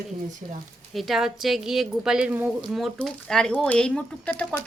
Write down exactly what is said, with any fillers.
কিনেছিলাম। এটা হচ্ছে গিয়ে গোপালের মোটুক, আর ও এই মোটুকটা তো কত